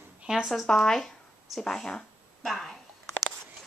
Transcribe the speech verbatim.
Hannah says bye. Say bye, Hannah. Bye.